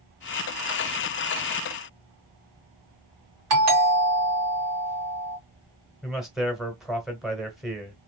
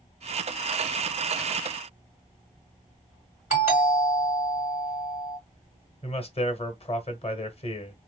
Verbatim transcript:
We must therefore profit by their fear.